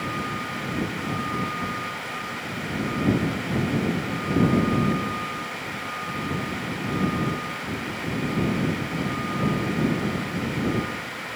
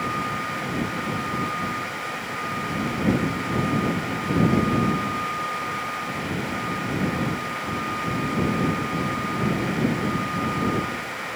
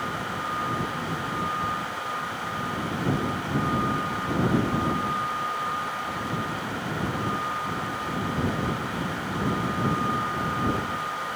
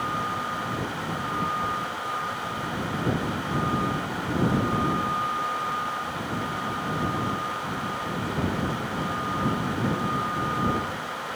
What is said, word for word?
(no speech)